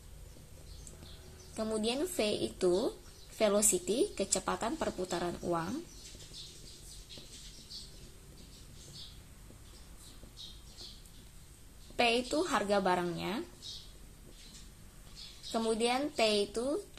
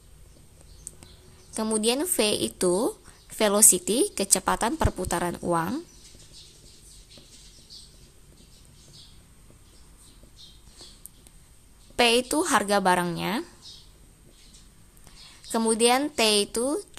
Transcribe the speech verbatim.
Kemudian V itu velocity, kecepatan perputaran uang. P itu harga barangnya. Kemudian T itu